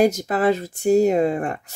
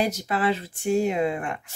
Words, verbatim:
J'ai pas rajouté, euh, voilà.